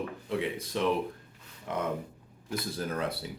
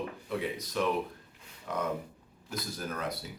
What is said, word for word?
Okay, so um, this is interesting.